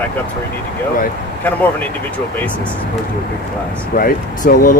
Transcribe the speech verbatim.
back up to where you need to go. Right. Kind of more of an individual basis as opposed to a big class. Right. So a little